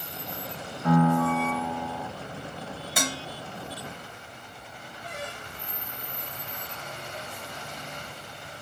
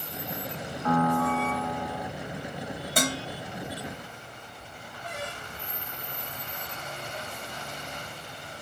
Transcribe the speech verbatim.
(no speech)